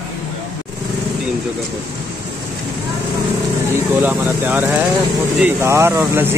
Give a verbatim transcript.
तीन जगह पर जी गोला हमारा तैयार है, बहुत मजेदार और लजीज।